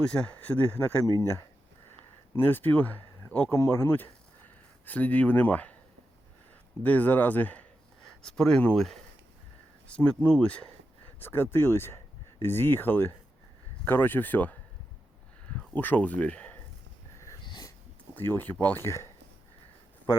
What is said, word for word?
Сюди на каміння. Не встиг оком моргнути, слідів нема. Десь зарази спригнули, сметнулись, скатились, з'їхали. Коротше, все. Ушов звір. Йолки-палки.